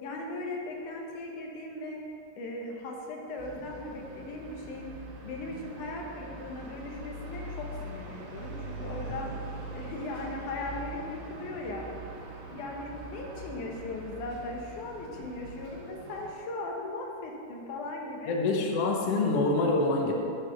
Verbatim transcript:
Yani böyle beklentiye girdiğim ve e, hasretle özlemle beklediğim bir şey benim için hayal kırıklığına dönüşmesine çok sinirleniyorum. Çünkü orada e, yani hayallerim yıkılıyor ya. Yani ne için yaşıyoruz zaten? Şu an için yaşıyorum ve sen şu an mahvettin falan gibi. Evet, ve şu an senin normal olan gibi.